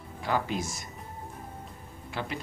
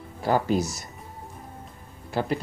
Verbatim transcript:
copies. Kapit